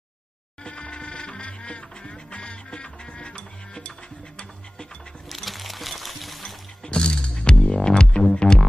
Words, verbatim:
(no speech)